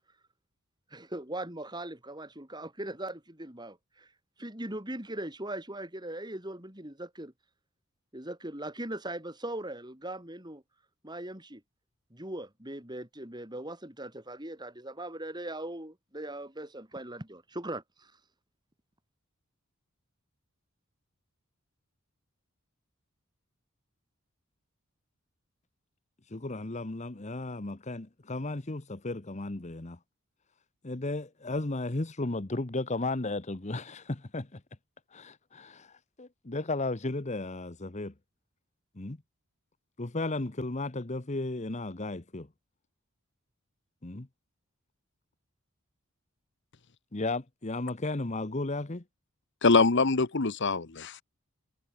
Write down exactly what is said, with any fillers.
واد مخالف كمان شو الكاو كده زاد في ذي الباو في الجنوبين كده شوي شوي كده اي زول ممكن يتذكر يذكر لكن صاحب الثوره القام انه ما يمشي جوا بواسطه بتاع اتفاقيه تاع اديس ابابا ده ده ياو ده ياو بس بايلوت جور. شكرا. شكرا. لم لم يا مكان كمان شوف سفير كمان بينا ده أزمة history مضروب ده كمان ده تقول ده كلام شنو ده يا سفير. هم وفعلا كلماتك ده في هنا قاعد فيه. هم يا يا مكان معقول يا أخي. كلام لم ده كله صح والله.